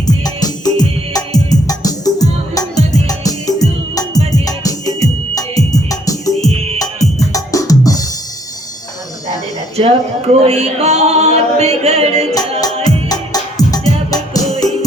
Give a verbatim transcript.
जब कोई बात बिगड़ जाए